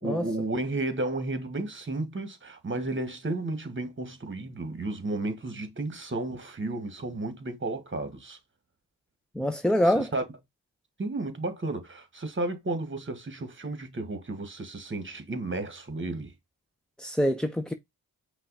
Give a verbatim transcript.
O, o, Nossa. o enredo é um enredo bem simples, mas ele é extremamente bem construído e os momentos de tensão no filme são muito bem colocados. Nossa, que Você legal. sabe? Sim, muito bacana. Você sabe quando você assiste um filme de terror que você se sente imerso nele? Sei, tipo que.